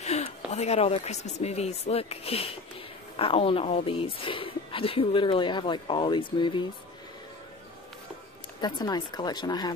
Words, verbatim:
Oh, they got all their Christmas movies. Look, I own all these. I do literally. I have like all these movies. That's a nice collection I have.